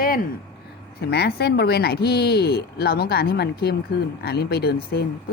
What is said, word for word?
เส้นเห็นไหมเส้นบริเวณไหนที่เราต้องการให้มันเข้มขึ้นอ่ะลินไปเดินเส้น